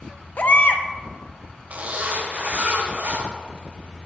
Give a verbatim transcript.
(no speech)